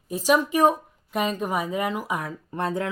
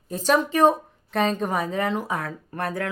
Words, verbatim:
એ ચમક્યો કારણ કે વાંદરાનું આ વાંદરાનું